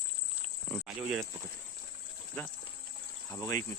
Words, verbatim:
माझ्या उजेडात पकड जा. हा बघा एक मित्र